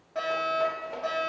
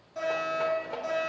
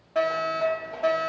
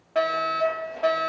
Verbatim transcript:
(no speech)